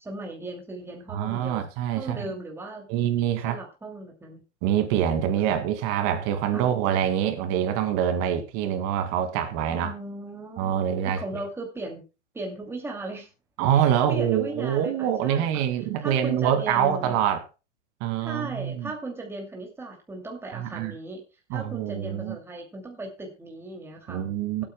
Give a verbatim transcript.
สมัยเรียนคือเรียนห้อ๋อองเดียวใช่ห้องใช่เดิมหรือว่ามีมีครับ สลับห้องแบบนั้นมีเปลี่ยนจะมีแบบวิชาแบบเทควันโดค่ะอะไรอย่างนี้บางทีก็ต้องเดินไปอีกที่หนึ่งเพราะว่าเขาจับไว้อ๋เนาะออ๋อหรือวิชาของเราคือเปลี่ยนเปลี่ยนทุกวิชาเลย อ๋อเหรอ เปโอ้โหลี่ยนทุกวิชาเลยค่ะใช่นี่ให้นักเรียนถ้าคุณจะเวิร์กเอาเรียน ท์ตลอดอ๋อใช่ ถ้าคุณจะเรียนคณิตศาสตร์คุณต้องไปอ่าอ่าอาคารนี้ โอ้โหถ้าคุณจะเรียนภาษาไทยคุณต้องไปตึกนี้อย่างเงี้ยอืค่ะม